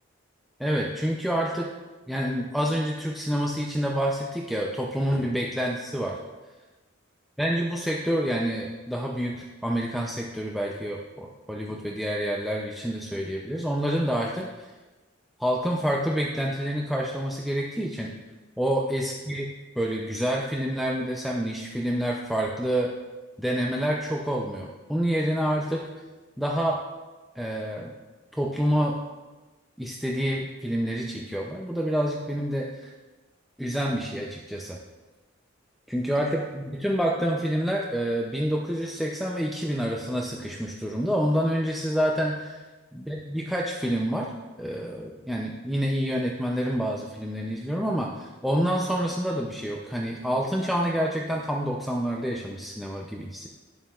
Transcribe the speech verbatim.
Evet, çünkü artık yani az önce Türk sineması içinde bahsettik ya, toplumun bir beklentisi var. Bence bu sektör yani daha büyük Amerikan sektörü, belki Hollywood ve diğer yerler için de söyleyebiliriz. Onların da artık halkın farklı beklentilerini karşılaması gerektiği için o eski böyle güzel filmler mi desem, niş filmler, farklı denemeler çok olmuyor. Bunun yerine artık daha e, topluma istediği filmleri çekiyorlar. Bu da birazcık benim de üzen bir şey açıkçası. Çünkü artık bütün baktığım filmler e, bin dokuz yüz seksen ve iki bin arasına sıkışmış durumda. Ondan öncesi zaten bir- birkaç film var. E, yani yine iyi yönetmenlerin bazı filmlerini izliyorum ama ondan sonrasında da bir şey yok. Hani altın çağını gerçekten tam doksanlarda yaşamış sinema gibi hissi.